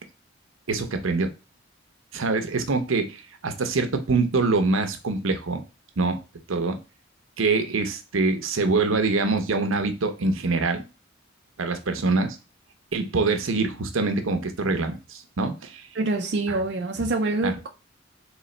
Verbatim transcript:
eso que aprendió, ¿sabes? Es como que hasta cierto punto lo más complejo, ¿no? De todo, que este, se vuelva, digamos, ya un hábito en general para las personas, el poder seguir justamente como que estos reglamentos, ¿no? Pero sí, obvio. O sea, se vuelve Ah,